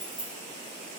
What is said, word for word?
(no speech)